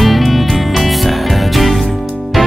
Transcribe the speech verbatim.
(no speech)